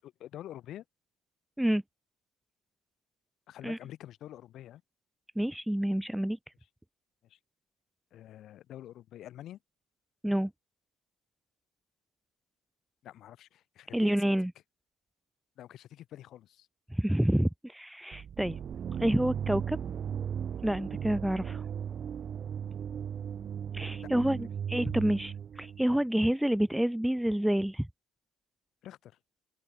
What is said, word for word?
دولة أوروبية؟ إمم. خلّي بالك إمم. أمريكا مش دولة أوروبية ها؟ ماشي، ما هي مش أمريكا. ماشي. آآ دولة أوروبية، ألمانيا؟ No. لأ ما أعرفش، يخرب بيت اليونان. ذمتِك. لأ ما كانتش هتيجي في بالي خالص. طيب، إيه هو الكوكب لأ أنت كده تعرفها. لأ إيه هو والنبي. إيه طب ماشي، إيه هو الجهاز اللي بيتقاس بيه الزلزال؟ ريختر.